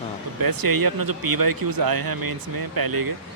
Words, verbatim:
हाँ। तो बेस्ट यही है अपना जो पी वाई क्यूज़ आए हैं मेंस में पहले के